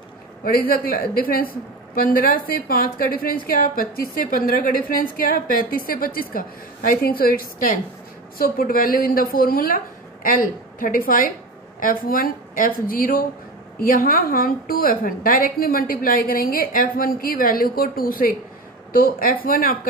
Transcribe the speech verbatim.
What is the difference? पंद्रह से पांच का डिफरेंस क्या है? पच्चीस से पंद्रह का डिफरेंस क्या है? पैंतीस से पच्चीस का। I think so it's ten. So put value in the formula. L thirty five, F one, F zero, यहाँ हम to F one directly multiply करेंगे एफ वन की वैल्यू को टू से, तो एफ वन आपका